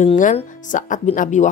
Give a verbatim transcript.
dengan Sa'ad bin Abi Waqqas